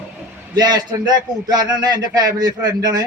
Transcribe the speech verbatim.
ജ്യേഷ്ഠന്റെ കൂട്ടുകാരനാണ്, എന്റെ ഫാമിലി ഫ്രണ്ടാണ്.